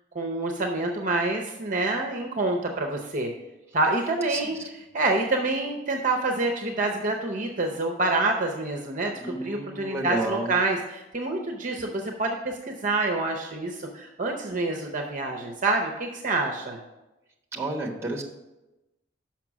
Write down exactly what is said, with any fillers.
Com um orçamento mais, né, em conta pra você, tá. E Sim, também sim. é, e também tentar fazer atividades gratuitas ou baratas mesmo, né, descobrir Hum, oportunidades legal. locais. Tem muito disso, você pode pesquisar, eu acho isso, antes mesmo da viagem, sabe. O que que você acha? Olha, interes